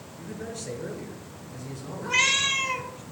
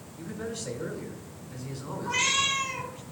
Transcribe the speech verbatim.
You could better say earlier, as he is home.